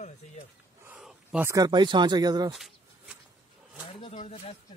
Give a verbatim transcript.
बस कर भाई, छां च आ गया जरा।